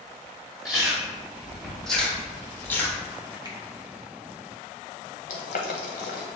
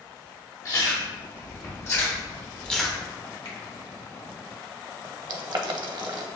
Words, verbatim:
(no speech)